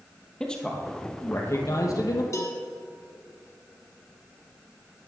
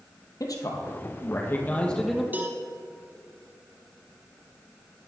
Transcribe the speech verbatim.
Hitchcock recognized it in the